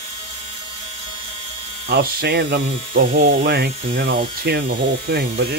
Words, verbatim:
I'll sand them the whole length and then I'll tin the whole thing, but it